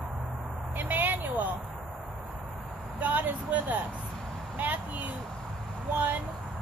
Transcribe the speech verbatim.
Emmanuel, God is with us. Matthew one